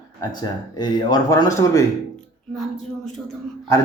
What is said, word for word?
আচ্ছা এই ওর পড়া নষ্ট করবে না, জীবন নষ্ট করতে না।